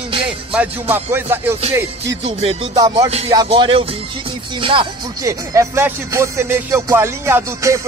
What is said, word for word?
ninguém, mas de uma coisa eu sei, que do medo da morte agora eu vim te ensinar. Porque é flash, você mexeu com a linha do tempo.